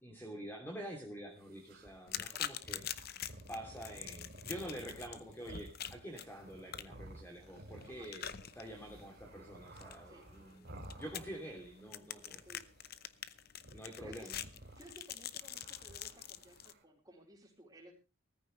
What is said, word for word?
inseguridad, no me da inseguridad, mejor dicho, o sea, no es como que pasa en, yo no le reclamo como que, oye, ¿a quién estás dando like en las redes sociales? O ¿por qué estás llamando con esta persona? O sea, yo confío en él y no, no, no hay problema. ¿Crees que también tiene mucho que ver esta confianza con, como dices tú, él